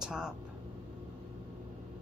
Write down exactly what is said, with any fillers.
top.